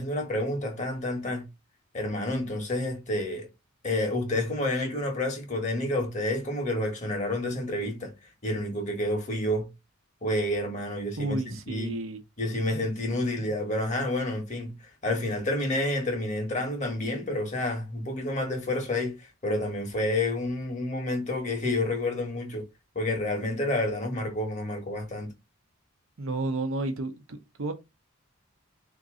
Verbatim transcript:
haciendo una pregunta, tan, tan, tan, hermano, entonces, este, eh, ustedes como habían hecho una prueba psicotécnica, ustedes como que los exoneraron de esa entrevista y el único que quedó fui yo. Güey, hermano, yo sí me Uy, sentí, sí. yo sí me sentí inútil, ya, pero ajá, bueno, en fin, al final terminé, terminé entrando también, pero o sea, un poquito más de esfuerzo ahí, pero también fue un, un momento que, que yo recuerdo mucho, porque realmente la verdad nos marcó, nos marcó bastante. No, no, no. ¿Y tú, tú, tú?